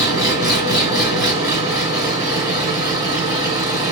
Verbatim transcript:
(no speech)